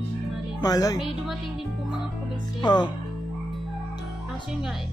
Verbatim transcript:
Malay. May dumating din po mga pulis. Oo. Oh. Kasi nga,